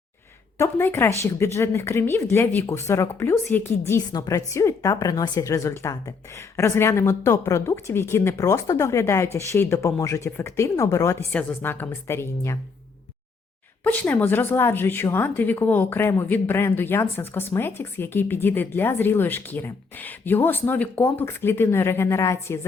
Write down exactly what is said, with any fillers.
Топ найкращих бюджетних кремів для віку сорок плюс, які дійсно працюють та приносять результати. Розглянемо топ продуктів, які не просто доглядають, а ще й допоможуть ефективно боротися з ознаками старіння. Почнемо з розгладжуючого антивікового крему від бренду Janssens Cosmetics, який підійде для зрілої шкіри. В його основі комплекс клітинної регенерації